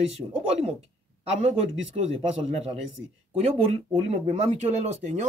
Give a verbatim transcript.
Nobody mock. I'm not going to disclose the personal residency. Konyo boli mo be mami chole lost enyo.